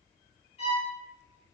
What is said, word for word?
(no speech)